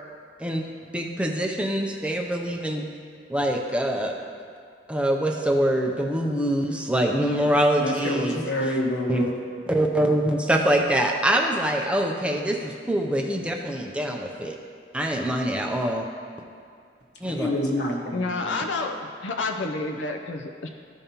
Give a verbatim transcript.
in big positions, they believe in, like, uh, uh, what's the word, the woo-woos, like numerology and stuff like that. I was like, oh, okay, this is cool, but he definitely ain't down with it. I didn't mind it at all. He was like, no, I don't, I believe that, because